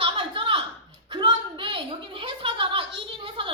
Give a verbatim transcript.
남아있잖아. 그런데 여기는 회사잖아. 일 인 회사잖아.